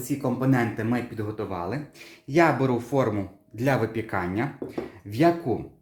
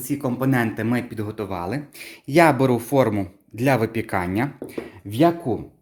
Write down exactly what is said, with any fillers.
Ці компоненти ми підготували. Я беру форму для випікання, в яку